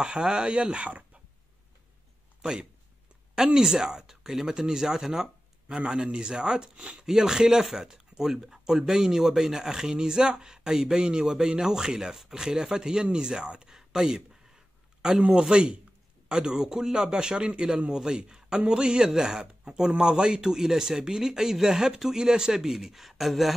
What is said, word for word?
ضحايا الحرب. طيب النزاعات، كلمة النزاعات هنا ما معنى النزاعات؟ هي الخلافات. قل, قل بيني وبين أخي نزاع، أي بيني وبينه خلاف. الخلافات هي النزاعات. طيب المضي، أدعو كل بشر إلى المضي. المضي هي الذهاب، نقول مضيت إلى سبيلي أي ذهبت إلى سبيلي. الذهاب